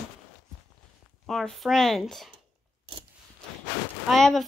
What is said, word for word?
our friend. I have a